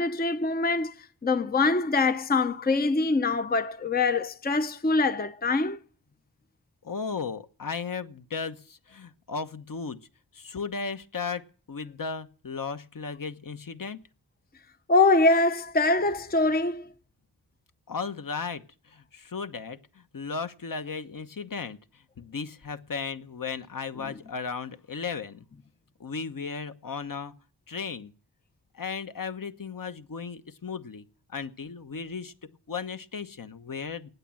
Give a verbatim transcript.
trip moments, the ones that sound crazy now but were stressful at the time? Oh, I have dozens of those. Should I start with the lost luggage incident? Oh, yes, tell that story. All right, so that lost luggage incident. This happened when I was around eleven. We were on a train and everything was going smoothly until we reached one station where